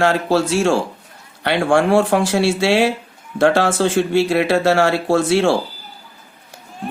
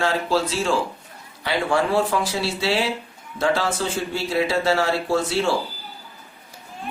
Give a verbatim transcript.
or equal zero, and one more function is there, that also should be greater than or equal zero.